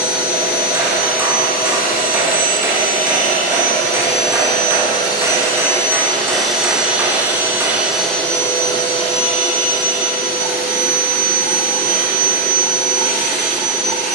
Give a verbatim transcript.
(no speech)